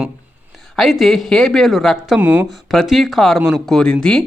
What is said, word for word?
అయితే హేబేలు రక్తము ప్రతీకారమును కోరింది.